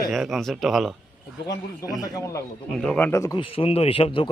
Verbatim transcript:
এটা কনসেপ্টটা ভালো। দোকানগুলো দোকানটা কেমন লাগলো? দোকানটা তো খুব সুন্দর, এসব দোকান